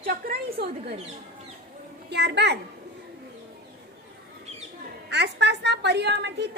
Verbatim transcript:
ચક્રની શોધ કરી. ત્યારબાદ આસપાસના પર્યાવરણમાંથી